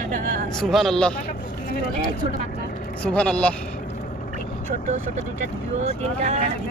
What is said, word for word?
সুবহান আল্লাহ সুবহান আল্লাহ ছোট ছোট দুইটা তিনটা